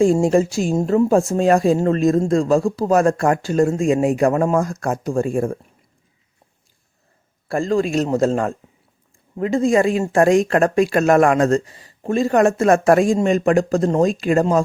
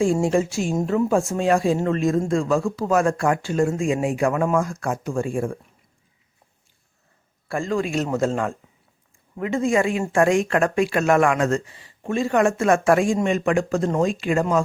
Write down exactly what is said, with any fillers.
கேட்ட இந்நிகழ்ச்சி இன்றும் பசுமையாக என்னுள் இருந்து வகுப்புவாத காற்றிலிருந்து என்னை கவனமாக காத்து வருகிறது. கல்லூரியில் முதல் நாள். விடுதி அறையின் தரை கடப்பை கல்லால் ஆனது. குளிர்காலத்தில் அத்தரையின் மேல் படுப்பது நோய்க்கு இடமாகும்.